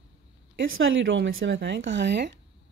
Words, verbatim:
इस वाली रो में से बताएं कहाँ है।